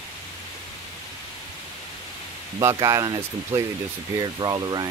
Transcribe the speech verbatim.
Buck Island has completely disappeared for all the rain.